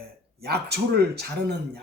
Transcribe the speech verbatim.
약초를 자르는